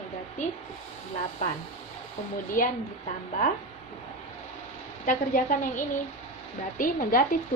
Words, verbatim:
negatif delapan. Kemudian ditambah, kita kerjakan yang ini, berarti negatif